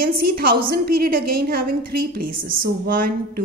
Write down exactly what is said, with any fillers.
You can see thousand period again having three places. So one, two,